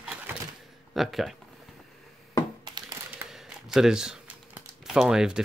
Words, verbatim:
Okay. So there's five different